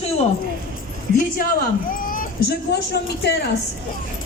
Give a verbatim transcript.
Wiedziałam, że głoszą mi teraz